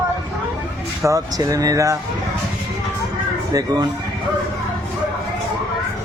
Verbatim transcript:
সব ছেলেমেয়েরা দেখুন